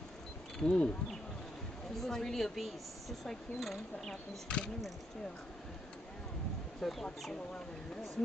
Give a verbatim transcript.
Mm. He was like, really obese. Just like humans, that happens to humans too. So